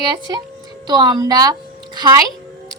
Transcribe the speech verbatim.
গেছে, তো আমরা খাই।